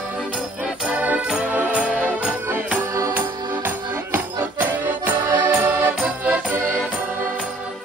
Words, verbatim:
(no speech)